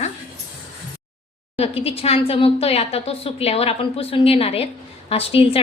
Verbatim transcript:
किती छान चमकतोय. आता तो सुकल्यावर आपण पुसून घेणार आहेत. हा स्टीलचा